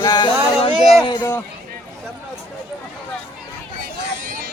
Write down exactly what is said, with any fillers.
Ito.